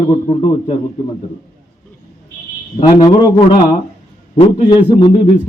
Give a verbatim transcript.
కొట్టుకుంటూ వచ్చారు ముఖ్యమంత్రులు. దాన్ని ఎవరో కూడా పూర్తి చేసి ముందుకు తీసుకు